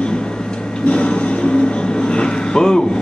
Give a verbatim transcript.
Boom.